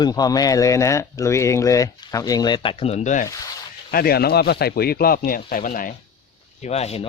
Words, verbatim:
พึ่งพ่อแม่เลยนะลุยเองเลยทำเองเลยตัดขนุนด้วยถ้าเดี๋ยวน้องอ้อมจะใส่ปุ๋ยอีกรอบเนี่ยใส่วันไหนที่ว่าเห็นว่า